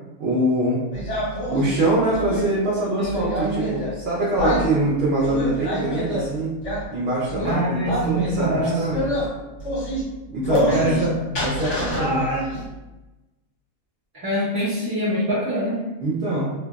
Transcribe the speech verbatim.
O, o chão, né, pra ser passador asfalto. Tipo, sabe aquela que tem uma lâmina bem pequena assim, embaixo da lâmina? Sabe? Então, essa, essa é a Cara, conhecia, muito bacana. Então.